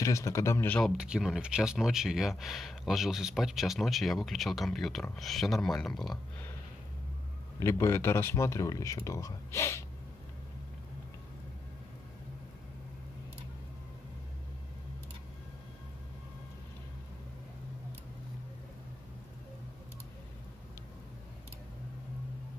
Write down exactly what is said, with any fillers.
Интересно, когда мне жалобы кинули в час ночи, я ложился спать, в час ночи я выключил компьютер. Все нормально было. Либо это рассматривали еще долго.